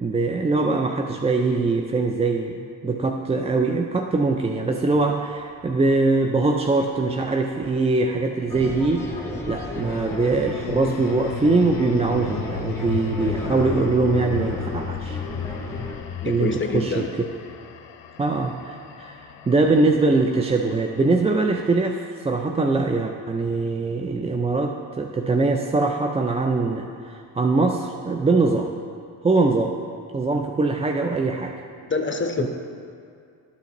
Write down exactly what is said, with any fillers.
ب- اللي هو بقى ما حدش بقى يجي فاهم ازاي بقط قوي، قط ممكن يعني، بس اللي هو ب- بهوت شارت مش عارف ايه حاجات اللي زي دي. لا، ما ب- الحراس بيبقوا واقفين وبيمنعوهم يعني، بي- بيحاولوا يقولوا لهم يعني ما ينفعش حاجة اللي انتوا كويسة تخشوا جدا. كده. اه اه. ده بالنسبة للتشابهات. بالنسبة بقى للاختلاف صراحة لا، يعني الإمارات تتميز صراحة عن عن مصر بالنظام. هو نظام نظام في كل حاجة وأي حاجة. ده الأساس